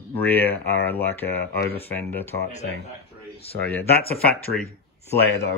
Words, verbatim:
rear are like a over fender type thing. So yeah, that's a factory flare though.